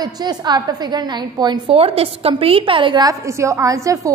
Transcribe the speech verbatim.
Which is after figure nine point four. This complete paragraph is your answer for